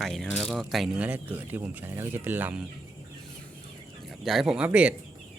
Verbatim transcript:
ไข่นะแล้วก็ไก่เนื้อแรกเกิดที่ผมใช้แล้วก็จะเป็นลำอยากให้ผมอัปเดต